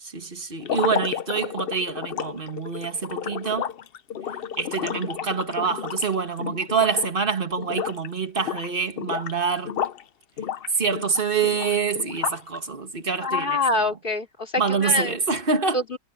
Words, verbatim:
Sí, sí, sí. Y bueno, y estoy, como te digo, también como me mudé hace poquito, estoy también buscando trabajo. Entonces, bueno, como que todas las semanas me pongo ahí como metas de mandar ciertos C Vs y esas cosas. Así que ahora estoy en eso. Ah, ok. O sea que Mandando una de C Vs. tus